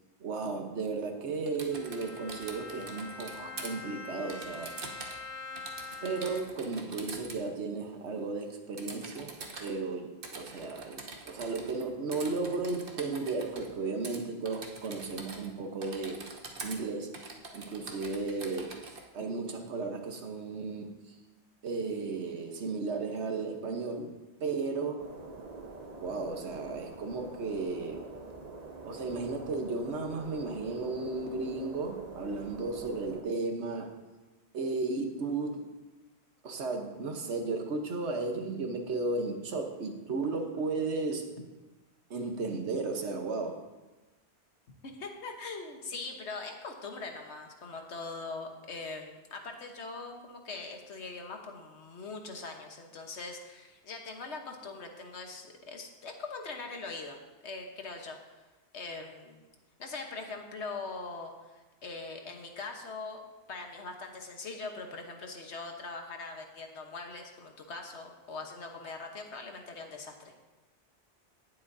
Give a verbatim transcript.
Wow, de verdad que lo considero que es un poco complicado, o sea, pero como tú dices, ya tienes algo de experiencia, pero, o sea, o sea, lo que no, no logro entender, porque obviamente todos conocemos un poco de inglés, inclusive hay muchas palabras que son eh, similares al español, pero, wow, o sea, es como que o sea, imagínate, yo nada más me imagino un gringo hablando sobre el tema eh, y tú, o sea, no sé, yo escucho a ellos y yo me quedo en shock y tú lo puedes entender, o sea, wow. Sí, pero es costumbre nomás, como todo. Eh, aparte yo como que estudié idiomas por muchos años, entonces ya tengo la costumbre, tengo es, es, es como entrenar el oído, eh, creo yo. Eh, no sé, por ejemplo, eh, en mi caso, para mí es bastante sencillo, pero por ejemplo, si yo trabajara vendiendo muebles, como en tu caso, o haciendo comida rápida, probablemente haría un desastre.